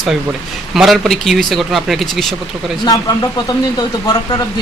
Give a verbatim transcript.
বলে মারার পরে কি হয়েছে ঘটনা, আপনার কি চিকিৎসাপত্র করেছেন? না, আমরা প্রথম দিন তো বরফ টরফ